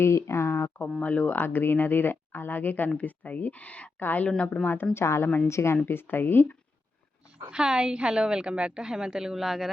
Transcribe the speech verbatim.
కొమ్మలు ఆ గ్రీనరీ అలాగే కనిపిస్తాయి. కాయలు ఉన్నప్పుడు మాత్రం చాలా మంచిగా అనిపిస్తాయి. Hi hello welcome back to Hema Telugu vlogger.